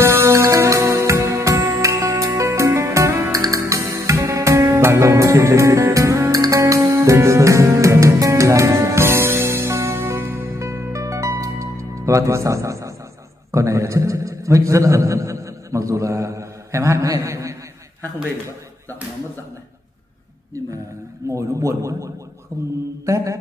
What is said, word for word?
Ballons de Jésus, del Seigneur, la vie. Và thì sao? Con này là chất mic rất là ẩm, mặc dù là em hát này hát không lên được, giọng nó mất giọng này, nhưng mà ngồi nó buồn quá, không test đấy.